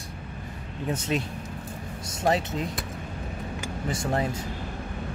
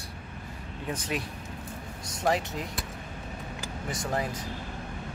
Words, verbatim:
You can see slightly misaligned.